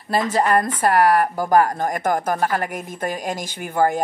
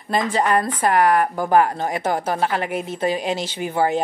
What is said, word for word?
nandyan sa baba, no? Ito, ito, nakalagay dito yung N H V variant.